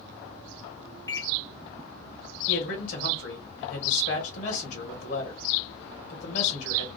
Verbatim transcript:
He had written to Humphrey and had dispatched a messenger with the letter, but the messenger had